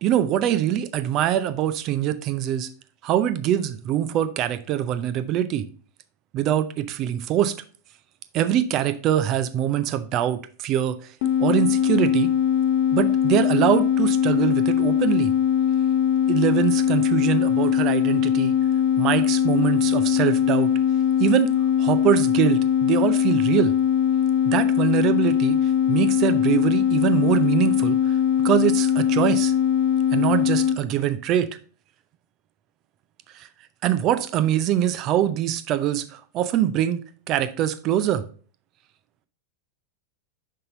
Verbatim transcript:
You know, what I really admire about Stranger Things is how it gives room for character vulnerability without it feeling forced. Every character has moments of doubt, fear, or insecurity, but they're allowed to struggle with it openly. Eleven's confusion about her identity, Mike's moments of self doubt, even Hopper's guilt, they all feel real. That vulnerability makes their bravery even more meaningful because it's a choice and not just a given trait. And what's amazing is how these struggles often bring characters closer.